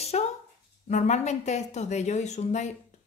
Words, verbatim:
Normalmente estos de Joy Sunday